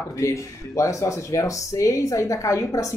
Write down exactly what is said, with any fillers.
Porque, olha só, vocês tiveram seis, ainda caiu para